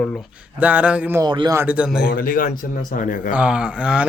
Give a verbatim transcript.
ഇതാരാ മോഡല് കാട്ടി തന്നെ മോഡല് കാണിച്ചു തന്ന സാധനം